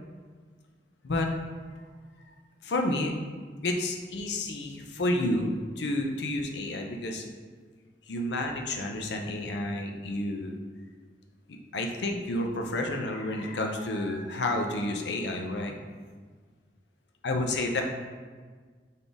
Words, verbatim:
But for me, it's easy for you to to use A I because you manage to understand A I. You, I think you're a professional when it comes to how to use A I, right? I would say that